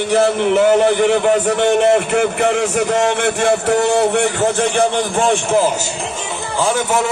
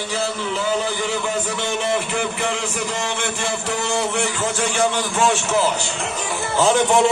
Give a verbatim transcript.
Lola grupasini uloq ko'p karisi davom etyapti. Ulug'bek Xo'ja akamiz bosh-qosh.